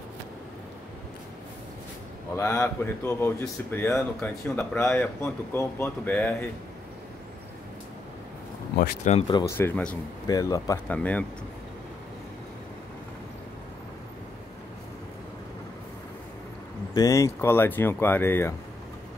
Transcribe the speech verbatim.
Olá, corretor Valdir Cipriano, cantinho da praia ponto com ponto br, mostrando para vocês mais um belo apartamento. Bem coladinho com a areia.